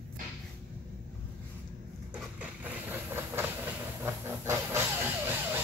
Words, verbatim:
(no speech)